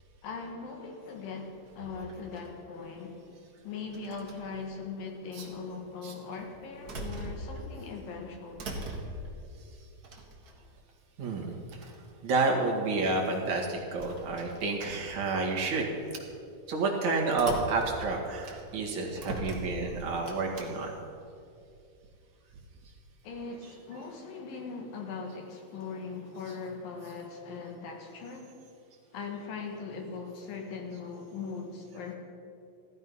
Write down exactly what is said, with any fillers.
I'm hoping to get uh, to that point. Maybe I'll try submitting a local art fair or something eventually. Hmm. That would be a fantastic goal. I think uh, you should. So, what kind of abstract pieces have you been uh, working on? It's mostly been about exploring color palettes and texture. I'm trying to evoke certain mo- moods or